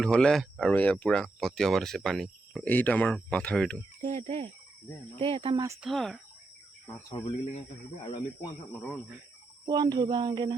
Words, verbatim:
হলে আৰু এয়া পুৰা পতি অৱত আছে পানী এইটো আমাৰ মাথাউৰিটো দে দে দে এটা মাছ ধৰ মাছ ধৰ বুলি লাগে আৰু আমি পোৱান নধৰো নহয় পোৱান ধৰবা লাগে না